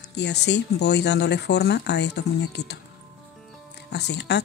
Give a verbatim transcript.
Y así voy dándole forma a estos muñequitos. Así, hasta